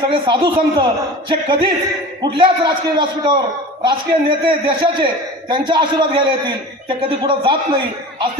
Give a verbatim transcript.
सगळे साधू संत जे कधीच कुठल्याच राजकीय व्यासपीठावर राजकीय नेते देशाचे त्यांचे आशीर्वाद घ्यायला येतील ते कधी कुठं जात नाही.